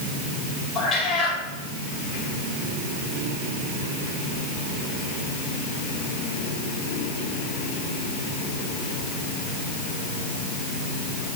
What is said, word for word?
(no speech)